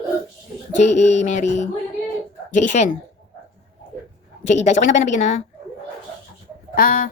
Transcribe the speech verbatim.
J A Mary. J A Shen. J A Dice. Okay na ba nabigyan na? Ah,